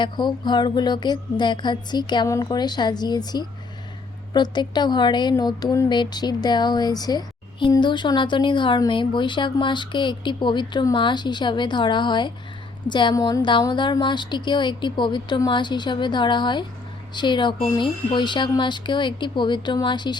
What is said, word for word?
দেখো ঘরগুলোকে দেখাচ্ছি কেমন করে সাজিয়েছি। প্রত্যেকটা ঘরে নতুন বেডশিট দেওয়া হয়েছে। হিন্দু সনাতনী ধর্মে বৈশাখ মাসকে একটি পবিত্র মাস হিসাবে ধরা হয়, যেমন দামোদর মাসটিকেও একটি পবিত্র মাস হিসাবে ধরা হয়, সেই রকমই বৈশাখ মাসকেও একটি পবিত্র মাস হিসাবে